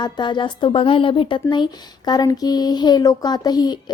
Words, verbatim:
आता जास्त बघायला भेटत नाही, कारण की हे लोक आता ही